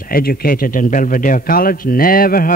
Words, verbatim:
educated in Belvedere College, never heard